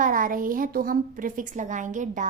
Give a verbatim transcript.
बार आ रहे हैं तो हम प्रीफिक्स लगाएंगे डा